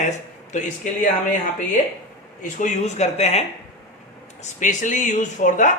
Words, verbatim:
तो इसके लिए हमें यहाँ पे ये इसको यूज करते हैं, स्पेशली यूज फॉर द